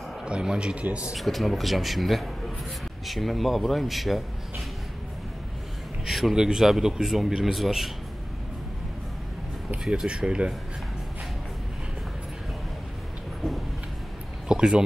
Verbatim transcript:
Kayman G T S. Üst katına bakacağım şimdi. Şimdi ma buraymış ya. Şurada güzel bir dokuz yüz on birimiz var. Fiyatı şöyle. dokuz yüz on